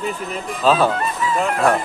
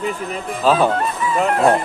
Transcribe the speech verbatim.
हा हा हा